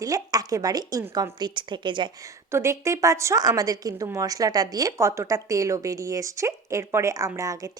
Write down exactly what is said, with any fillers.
দিলে একেবারে ইনকমপ্লিট থেকে যায়। তো দেখতেই পাচ্ছ আমাদের কিন্তু মশলাটা দিয়ে কতটা তেলও বেরিয়ে এসছে। এরপরে আমরা আগে